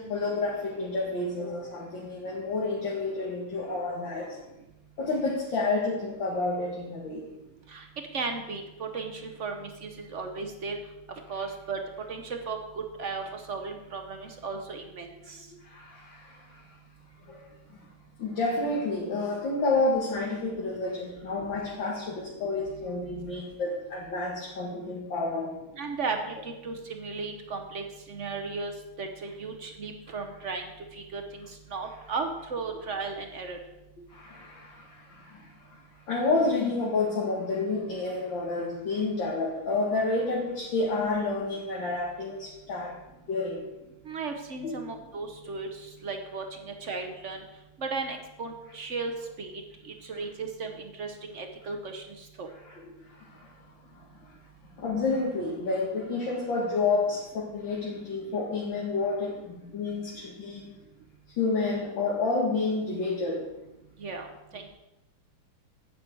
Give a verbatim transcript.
holographic interfaces or something even more integrated into our lives. It's a bit scary to think about it in a way. It can be. Potential for misuse is always there, of course, but the potential for good uh, for solving problem is also immense. Definitely. Uh, think about the scientific research and how much faster discoveries can be made with advanced computing power. And the ability to simulate complex scenarios, that's a huge leap from trying to figure things not out through trial and error. I was reading about some of the new A I models being developed. Uh, the rate at which they are learning and adapting is staggering. I have seen some of those too. It's like watching a child learn, but at an exponential speed. It raises some interesting ethical questions, though. Absolutely. The implications for jobs, for creativity, for even what it means to be human are all being debated. Yeah, thank